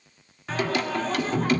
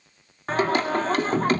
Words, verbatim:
(no speech)